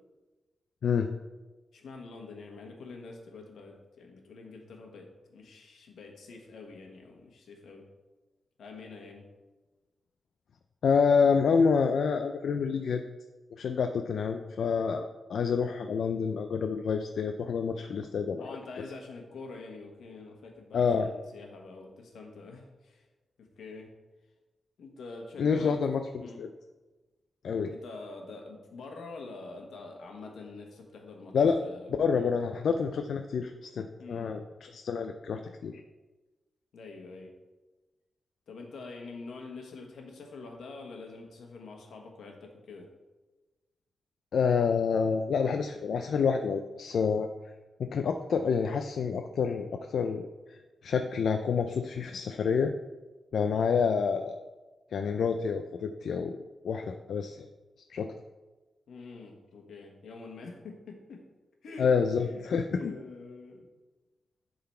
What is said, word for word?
امم. اشمعنى لندن يعني، مع ان كل الناس دلوقتي بقت يعني بتقول انجلترا بقت مش بقت سيف قوي يعني، او مش سيف قوي، امنه يعني. أم أما أنا أنا بريمير ليج هيد وبشجع توتنهام، فعايز أروح لندن أجرب الفايبس دي، أروح أحضر ماتش في الاستاد ولا اه حاجة انت عايز بس. عشان الكوره يعني، اوكي انا فاكر بقى آه عشان سياحه بقى وتستمتع. اوكي. انت نفسي بتشجع. أحضر ماتش في مم. الاستاد أوي. انت ده بره ولا انت عامه نفسك تحضر لا ماتش لا، في. بره مم. بره، أنا حضرت ماتشات هنا كتير في الاستاد، مم. آه ماتشات الزمالك رحت كتير. ايوه ايوه. طب انت يعني من نوع الناس اللي بتحب تسافر لوحدها، ولا لازم تسافر مع اصحابك وعيلتك وكده؟ آه لا، بحب أسافر، عايز أسافر لوحدي عادي، بس آه ممكن أكتر، يعني حاسس إن أكتر أكتر شكل هكون مبسوط فيه في السفرية لو معايا يعني مراتي أو خطيبتي أو واحدة واحدة بس، يعني بس مش أكتر. امم اوكي يوما ما. أيوه بالظبط.